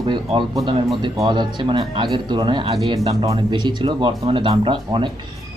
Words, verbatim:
খুবই অল্প দামের মধ্যে পাওয়া যাচ্ছে, মানে আগের তুলনায় আগের দামটা অনেক বেশি ছিল, বর্তমানে দামটা অনেক